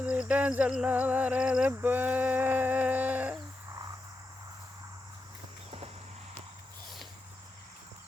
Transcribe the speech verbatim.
சொல்ல வரதப்ப